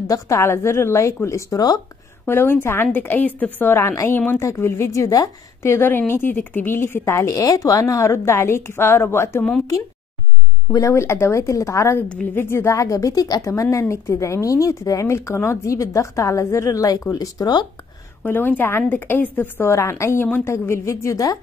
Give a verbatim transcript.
الضغط على زر اللايك والاشتراك. ولو انت عندك اي استفسار عن اي منتج في الفيديو ده تقدري ان انت تكتبي لي في التعليقات وانا هرد عليكي في اقرب وقت ممكن. ولو الادوات اللي اتعرضت في الفيديو ده عجبتك اتمنى انك تدعميني وتدعمي القناه دي بالضغط على زر اللايك والاشتراك. ولو انت عندك اي استفسار عن اي منتج في الفيديو ده